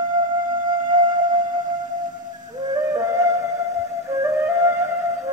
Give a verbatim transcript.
(no speech)